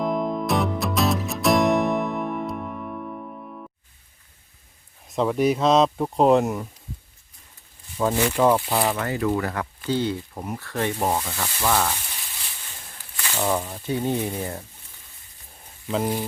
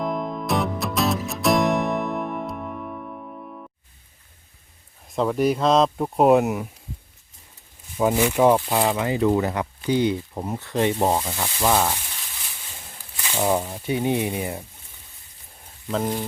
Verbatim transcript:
สวัสดีครับทุกคนวันนี้ก็พามาให้ดูนะครับที่ผมเคยบอกนะครับว่าเอ่อที่นี่เนี่ยมัน